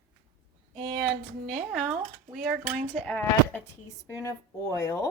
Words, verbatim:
And now we are going to add a teaspoon of oil.